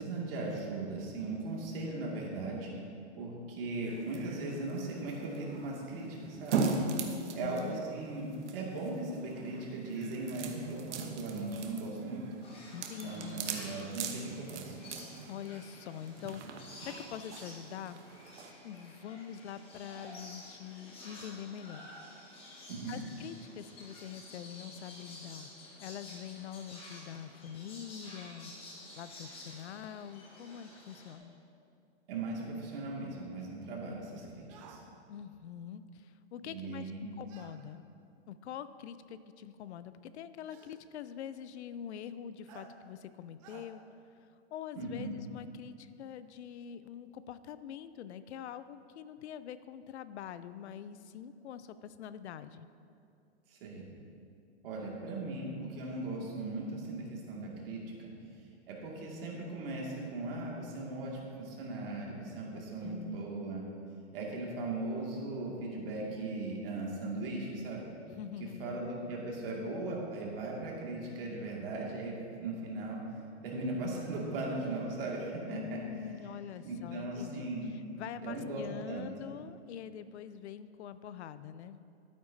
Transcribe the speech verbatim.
De ajuda, assim, um conselho, na verdade, porque muitas vezes eu não sei como é que eu lido com as críticas, sabe? É algo assim, é bom receber crítica, dizem, mas eu particularmente não gosto muito. Então, eu não sei o que eu faço. Olha só, então, para que eu possa te ajudar, vamos lá para a gente entender melhor. As críticas que você recebe e não sabe lidar, elas vêm normalmente da família, lado profissional, como é que funciona? É mais profissional mesmo, mais no trabalho essas críticas. Uhum. O que que mais te E incomoda? O- Qual a crítica que te incomoda? Porque tem aquela crítica, às vezes, de um erro de fato que você cometeu, ou às vezes uma uhum. crítica de um comportamento, né? Que é algo que não tem a ver com o trabalho, mas sim com a sua personalidade. Sei. Olha, pra mim, o que eu não gosto muito, assim, da questão da crítica, é porque sempre começa com: "Ah, você é um ótimo funcionário, você é uma pessoa muito boa". É aquele famoso feedback, hã, sanduíche, sabe, que fala do que a pessoa é boa, aí vai pra crítica de verdade, aí no final termina passando pano de novo, sabe. Olha só, Então, entendi. assim, Vai eu não gosto tanto. amaciando e aí depois vem com a porrada, né?